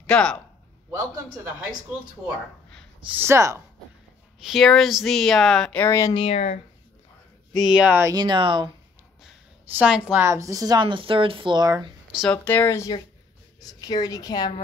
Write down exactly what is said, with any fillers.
Go. Welcome to the high school tour. So, here is the uh, area near the, uh, you know, science labs. This is on the third floor. So up there is your security camera.